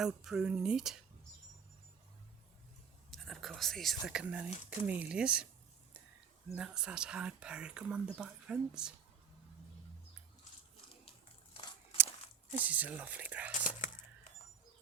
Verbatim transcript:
out pruning it. And of course these are the camele camellias. And that's that hard pericum on the back fence. This is a lovely grass.